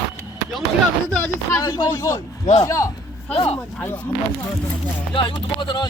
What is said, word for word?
영식아 그래도 아직 사십 번 있어. 야, 야, 사십 번. 야, 이거 도망가잖아.